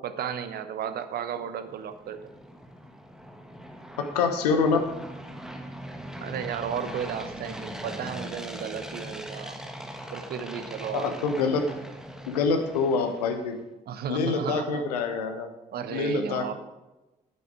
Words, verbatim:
पता नहीं यार, वागा वागा बॉर्डर को लॉक कर दो। पक्का श्योर हो ना? अरे यार और कोई रास्ता नहीं, पता है मुझे नहीं, गलत ही होगा तो फिर भी चलो। हाँ तो गलत गलत हो आप भाई, ले लद्दाख में फिर आएगा। अरे लद्दाख